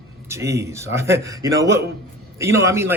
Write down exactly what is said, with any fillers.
Jeez, I, you know what? You know, I mean, like.